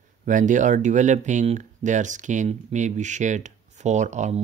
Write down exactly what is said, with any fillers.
When they are developing, their skin may be shed four or